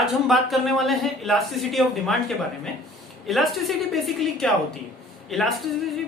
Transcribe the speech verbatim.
आज हम बात करने वाले हैं इलास्टिसिटी ऑफ डिमांड के बारे में। इलास्टिसिटी बेसिकली क्या होती है? इलास्टिसिटी